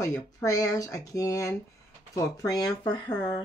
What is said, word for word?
for your prayers again, for praying for her.